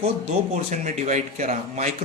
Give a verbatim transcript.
को दो पोर्शन में डिवाइड करा, माइक्रो